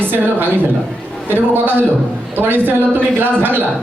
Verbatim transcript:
ইচ্ছে হলো ভাঙি ফেলা, এরকম কথা হলো? তোমার ইচ্ছে হলো তুমি গ্লাস ভাঙলা,